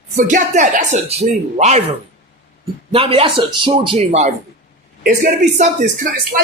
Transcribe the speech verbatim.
Forget that. That's a dream rivalry. Now, I mean, that's a true dream rivalry. It's going to be something. It's, kind of, it's like